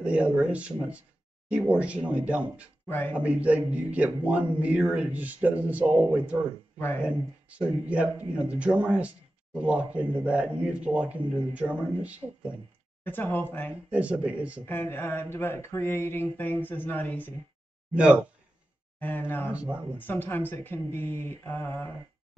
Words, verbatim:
the other instruments. Keyboards generally don't. Right. I mean, they you get one meter, it just does this all the way through. Right. And so you have, you know, the drummer has to lock into that, and you have to lock into the drummer and this whole thing. It's a whole thing. It's a big, it's a and uh, but creating things is not easy. No. And um, sometimes it can be uh,